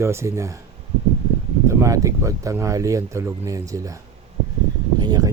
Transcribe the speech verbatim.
Dose na. Automatic pag tanghali yan, tulog na yan sila. Kanya-kanya.